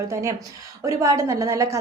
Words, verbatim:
തന്നെ ഒരുപാട് നല്ല നല്ല